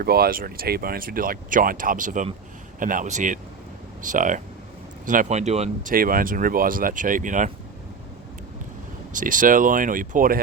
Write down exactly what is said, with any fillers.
guys or any T-bones. We did like giant tubs of them, and that was it. So there's no point doing T-bones when ribeyes are that cheap, you know. So your sirloin or your porterhouse